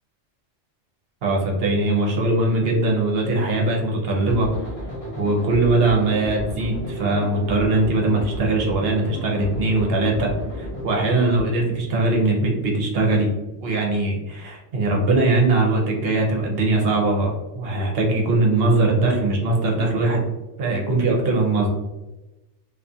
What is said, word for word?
اه صدقيني هو الشغل مهم جدا، ودلوقتي الحياة بقت متطلبة وكل مدى عمالة تزيد، فمضطر ان انت بدل ما تشتغلي شغلانة تشتغلي اتنين وتلاتة، واحيانا لو قدرتي تشتغلي من البيت بتشتغلي. ويعني يعني ربنا يعيننا على الوقت الجاي، هتبقى الدنيا صعبة بقى، وهنحتاج يكون مصدر الدخل مش مصدر دخل واحد، آه، يكون في اكتر من مصدر.